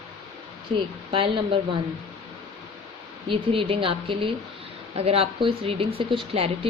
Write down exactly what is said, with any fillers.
ठीक, pile number one, ये थी रीडिंग आपके लिए। अगर आपको इस रीडिंग से कुछ क्लैरिटी